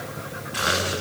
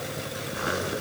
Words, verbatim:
(no speech)